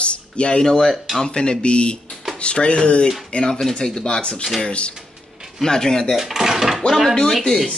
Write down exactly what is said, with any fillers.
Yeah, you know what? I'm finna be straight hood, and I'm finna take the box upstairs. I'm not drinking that. What I'm gonna do with this?